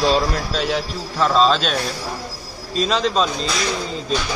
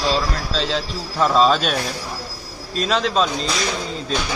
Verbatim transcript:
Government है या झूठा राज है, इन्हां दे बल नहीं देखो।